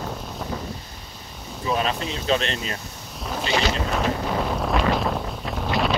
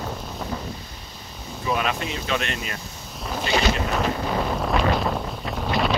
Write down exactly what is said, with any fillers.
Go on, I think you've got it in you. I think you can.